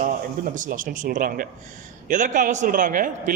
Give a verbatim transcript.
என்று நபி ஸல்லல்லாஹு அலைஹி வஸல்லம் சொல்கிறாங்க. எதற்காக சொல்கிறாங்க?